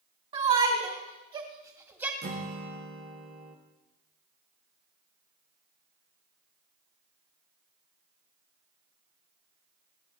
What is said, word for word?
(no speech)